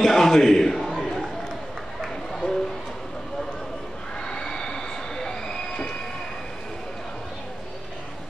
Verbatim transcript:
Akhir.